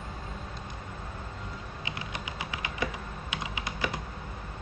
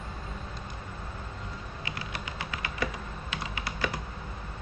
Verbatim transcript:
(no speech)